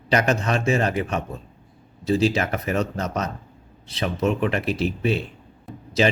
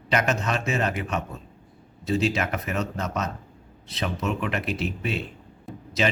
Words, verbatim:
টাকা ধার দেওয়ার আগে ভাবুন, যদি টাকা ফেরত না পান সম্পর্কটা কি টিকবে?